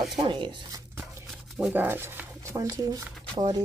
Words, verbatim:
twenties. We got twenty, forty,